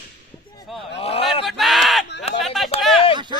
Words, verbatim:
Good man, good man.